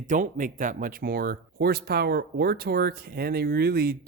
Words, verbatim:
don't make that much more horsepower or torque, and they really